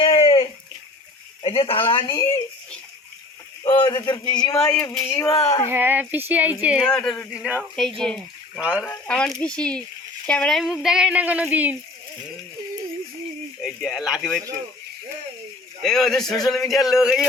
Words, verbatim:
এই যে তালানি ও তোর পিসিমা এই পিসিমা হ্যাঁ পিসি আইছে রুটি নাও এই যে আমার পিসি ক্যামেরায় মুখ দেখায় না কোনোদিন এই যে লাঠি বাইতে এই ওদের সোশ্যাল মিডিয়ার লোক